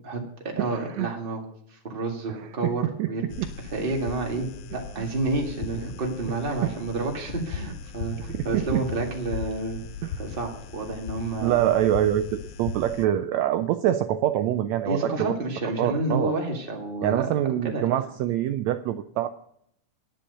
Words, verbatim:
يحط آه، اللحمة في الرز ويكوّر ويرمي، فإيه يا جماعة إيه، لأ عايزين نعيش ال كُل بالمعلقة عشان ما أضربكش ف فأسلوبهم في الأكل صعب، واضح إن هُم لا، لأ، أيوه، أيوه، أسلوبهم في الأكل بُص هي ثقافات عمومًا يعني، هو هي الأكل ثقافات برضه مش مش هنقول ثقافات إن هو آه، وِحِش أو يعني مثلًا أو كده الجماعة يعني. الصينيين بياكلوا ببتاع